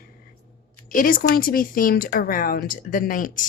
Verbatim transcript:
It is going to be themed around the nineteen